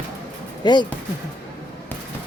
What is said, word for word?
Hey!